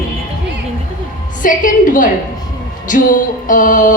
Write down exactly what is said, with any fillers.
second word जो